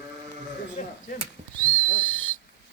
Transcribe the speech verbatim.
Cem.